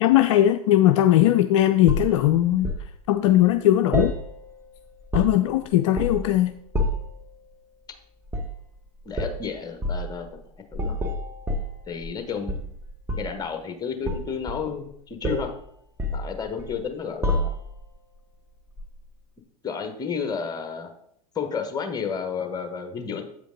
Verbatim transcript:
Ngắm nó hay đó, nhưng mà tao nghĩ ở Việt Nam thì cái lượng thông tin của nó chưa có đủ. Ở bên Úc thì tao thấy ok. Để ít về ta hãy thử lắm. Thì nói chung giai đoạn đầu thì cứ cứ cứ nói chiêu chiêu thôi. Tại ta cũng chưa tính nó gọi là gọi kiểu như là focus quá nhiều vào vào, vào, vào dinh dưỡng.